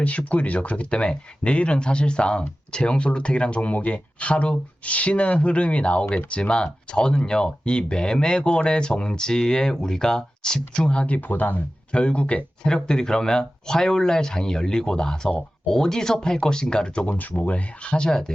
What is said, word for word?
십구 일이죠. 그렇기 때문에 내일은 사실상 제형솔루텍이라는 종목이 하루 쉬는 흐름이 나오겠지만 저는요, 이 매매거래 정지에 우리가 집중하기보다는 결국에 세력들이 그러면 화요일날 장이 열리고 나서 어디서 팔 것인가를 조금 주목을 하셔야 돼요.